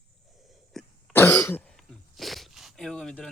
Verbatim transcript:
हे बघा मित्रांनो,